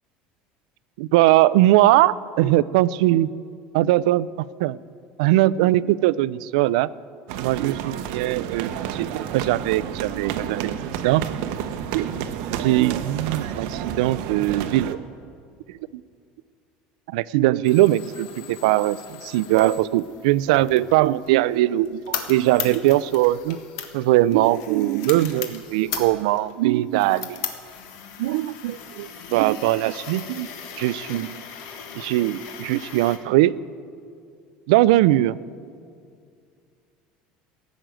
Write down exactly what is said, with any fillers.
Bah, moi, quand tu... Attends, attends. Un, un écouteur d'audition, là. Moi, je me souviens, euh, quand j'étais- quand j'avais, que j'avais, quand j'avais dix ans, j'ai eu un accident de vélo. Un accident de vélo, mais c'était pas euh, si grave parce que je ne savais pas monter à vélo. Et j'avais personne vraiment pour me montrer comment pédaler. Bah, par la suite, je suis, j'ai, je suis entré dans un mur.